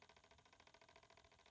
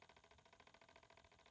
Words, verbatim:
(no speech)